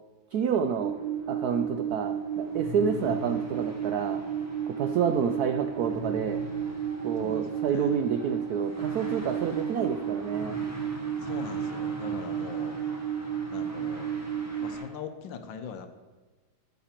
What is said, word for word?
企業のアカウントとか エスエヌエス のアカウントとかだったらこうパスワードの再発行とかでこう再ログインできるんですけど、仮想通貨はそれできないですからね。そうなんですよ。だからもうなんだろう、まあ、そんな大きな金では